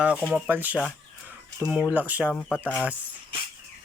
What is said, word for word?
kumapal siya, tumulak siya pataas.